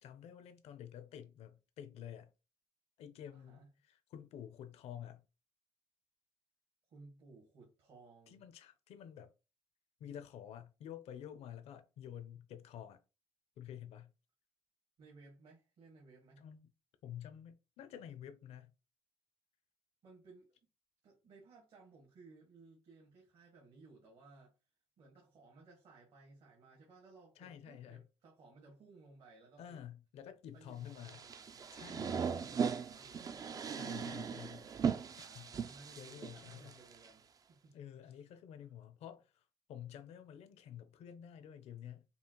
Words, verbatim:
จำได้ว่าเล่นตอนเด็กแล้วติดแบบติดเลยอ่ะไอเกมอ่าฮะคุณปู่ขุดทองอ่ะคุณปู่ขุดทองที่มันฉากที่มันแบบมีตะขออ่ะโยกไปโยกมาแล้วก็โยนเก็บทองอ่ะคุณเคยเห็นปะในเว็บไหมเล่นในเว็บไหมจำผมจำไม่น่าจะในเว็บนะมันเป็นในภาพจำผมคือมีเกมคล้ายๆแบบนี้อยู่แต่ว่าเหมือนตะขอมันจะสายไปสายมาใช่ป่ะแล้วเรากใช่ดใช่ปุ๊บใช่ตะขอมันจะพุ่งลงไปแล้วก็เออไปแล้วก็หยิบไปหยิบทองทองขึ้นมาขึ้นมาใช่ใช่ใช่อันนั้นเยอะเลยอันนั้นอ่ะ เป็นอย่างนั้นเอออันนี้ก็ขึ้นมาในหัวเพราะผมจำได้ว่ามันเล่นแข่งกับเพื่อนได้ด้วยเกมเนี้ย